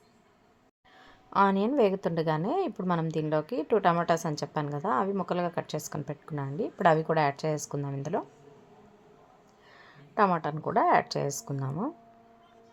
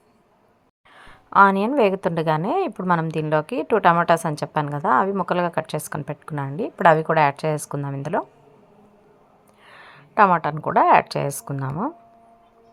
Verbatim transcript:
Onion వేగుతుండగానే ఇప్పుడు మనం దీనిలోకి టూ టమాటాస్ అని చెప్పాను కదా, అవి ముక్కలుగా కట్ చేసుకొని పెట్టుకున్నాను అండి. ఇప్పుడు అవి కూడా యాడ్ చేసుకుందాం. ఇందులో టమాటాను కూడా యాడ్ చేసుకుందాము.